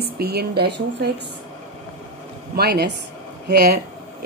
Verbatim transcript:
Pn dash of x minus here